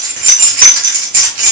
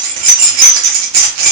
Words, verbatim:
(no speech)